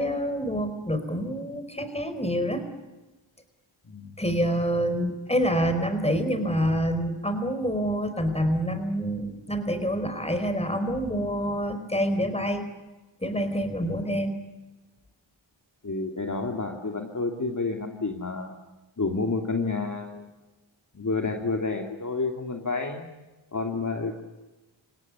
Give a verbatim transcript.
Luôn, được cũng khá khá nhiều đó. Ừm. Thì, ờ, ý là năm tỷ nhưng mà ông muốn mua tầm tầm năm năm tỷ đổ lại hay là ông muốn mua trang để vay, để vay thêm rồi mua thêm? Thì cái đó là bạn tư vấn tôi chứ bây giờ năm tỷ mà đủ mua một căn nhà vừa đẹp vừa rẻ thôi, không cần vay. Còn mà